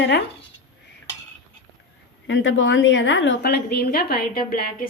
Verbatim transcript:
ఎంత బాగుంది కదా, లోపల గ్రీన్గా బయట బ్లాక్